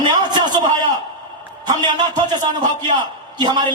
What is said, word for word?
हमने आंख से आंसू बहाया, हमने अनाथों जैसा अनुभव किया कि हमारे